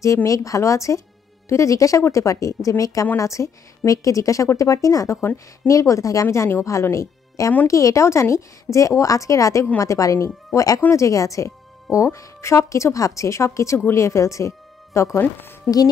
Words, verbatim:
যে মেঘ ভালো আছে? তুই তো জিজ্ঞাসা করতে পারতি যে মেঘ কেমন আছে, মেঘকে জিজ্ঞাসা করতে পারতি না? তখন নীল বলতে থাকে আমি জানি ও ভালো নেই, এমনকি এটাও জানি যে ও আজকে রাতে ঘুমাতে পারেনি, ও এখনও জেগে আছে, ও সব কিছু ভাবছে, সব কিছু গুলিয়ে ফেলছে। তখন গিনি